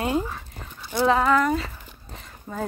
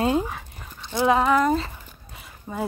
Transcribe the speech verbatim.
là